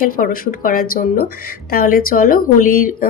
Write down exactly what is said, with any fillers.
Photoshoot করার জন্য। তাহলে চলো হোলির